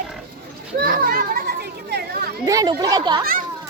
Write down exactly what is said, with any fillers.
ഡ്യൂപ്ലിക്കേറ്റാ